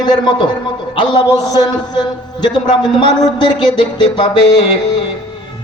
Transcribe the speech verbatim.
এদের মতো আল্লাহ বলছেন যে তোমরা মানুষদেরকে দেখতে পাবে